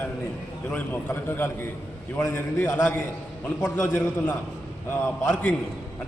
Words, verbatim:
ఈరోజు కలెక్టర్ గారికి ఇవ్వడం జరిగింది. అలాగే మున్పట్లో జరుగుతున్న పార్కింగ్